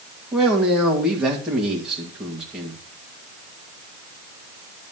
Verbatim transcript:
Well, now, leave that to me, said Coonskin.